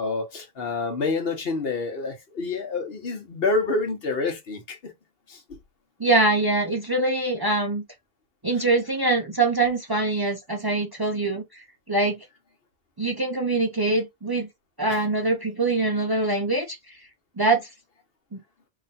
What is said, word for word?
uh, medianoche like, yeah, it's very very interesting. Yeah, yeah, it's really um interesting and sometimes funny, as as I told you. Like, you can communicate with another people in another language. That's